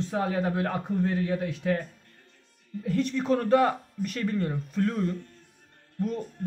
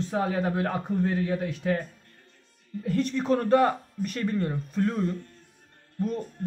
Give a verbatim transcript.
duygusal ya da böyle akıl verir ya da işte hiçbir konuda bir şey bilmiyorum. Flu'yum. Bu